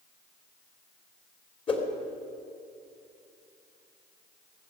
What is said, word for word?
(no speech)